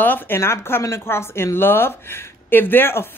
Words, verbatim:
love and I'm coming across in love, if they're